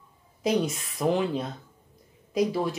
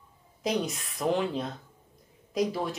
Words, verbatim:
tem insônia, tem dor de